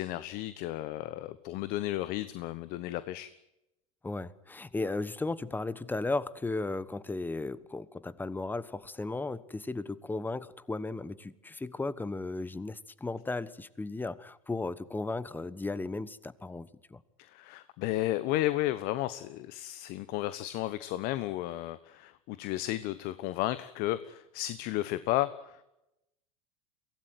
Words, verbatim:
énergique, heu, pour me donner le rythme, me donner la pêche. Ouais et heu, justement, tu parlais tout à l'heure que, heu, quand tu es quand quand tu as pas le moral, forcément, tu essaies de te convaincre toi-même. Mais tu tu fais quoi comme, heu, gymnastique mentale, si je puis dire, pour, heu, te convaincre, heu, d'y aller, même si tu as pas envie, tu vois? Beh, ouais, ouais, vraiment, c'est c'est une conversation avec soi-même où, heu, où tu essayes de te convaincre que si tu le fais pas